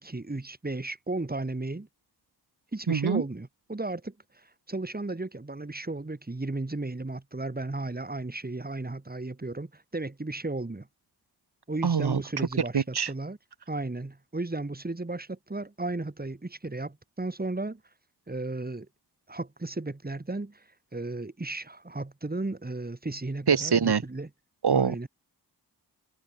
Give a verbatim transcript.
iki, üç, beş, on tane mail. Hı Hiçbir şey hı. olmuyor. O da artık çalışan da diyor ki bana bir şey olmuyor ki. yirminci mailimi attılar. Ben hala aynı şeyi, aynı hatayı yapıyorum. Demek ki bir şey olmuyor. O Allah yüzden bu Allah, çok süreci ilginç. başlattılar. Aynen. O yüzden bu süreci başlattılar. Aynı hatayı üç kere yaptıktan sonra e, haklı sebeplerden e, iş hakkının e, fesihine kadar bu Pesine. şekilde. O Aynen.